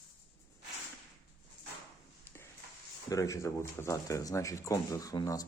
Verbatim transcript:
До речі, забув сказати, значить комплекс у нас